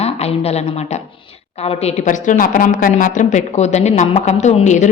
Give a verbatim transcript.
అయి ఉండాలన్నమాట. కాబట్టి ఎట్టి పరిస్థితుల్లో అపనమ్మకాన్ని మాత్రం పెట్టుకోవద్దండి. నమ్మకంతో ఉండి ఎదురు